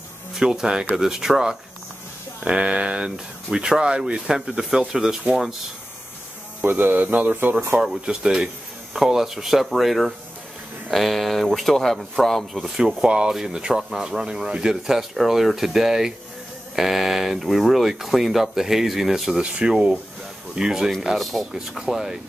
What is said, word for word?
fuel tank of this truck. And we tried, we attempted to filter this once with another filter cart with just a coalescer separator, and we're still having problems with the fuel quality and the truck not running right. We did a test earlier today, and we really cleaned up the haziness of this fuel using Attapulgis clay.